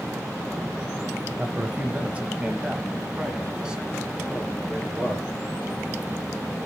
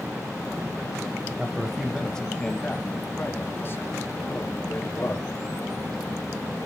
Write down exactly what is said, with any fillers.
After a few minutes, it came down. Right.